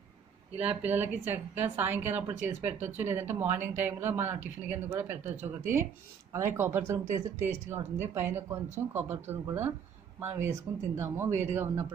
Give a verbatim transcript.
ఇలా పిల్లలకి చక్కగా సాయంకాలం అప్పుడు చేసి పెట్టవచ్చు, లేదంటే మార్నింగ్ టైంలో మనం టిఫిన్ కింద కూడా పెట్టవచ్చు ఒకటి. అలాగే కొబ్బరి తురుము తీసి టేస్ట్గా ఉంటుంది. పైన కొంచెం కొబ్బరి తురుము కూడా మనం వేసుకుని తిందాము వేడిగా ఉన్నప్పుడు.